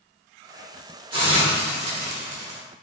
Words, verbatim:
(no speech)